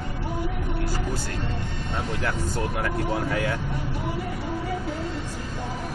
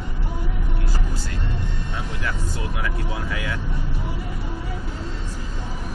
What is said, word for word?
Puszi, nem hogy szólna neki, van helye.